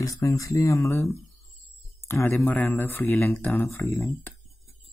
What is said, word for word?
സ്പ്രിങ്സിൽ നമ്മൾ ആദ്യം പറയാനുള്ളത് ഫ്രീ ലെങ്ത് ആണ്. Free length